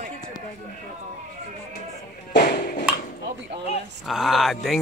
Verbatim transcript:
Kids are begging for a ball. They want one so bad. I'll be honest. Ah, dang.